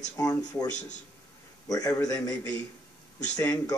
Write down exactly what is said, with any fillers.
its armed forces, wherever they may be, who stand guard